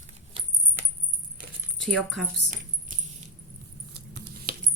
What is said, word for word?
Two of Cups.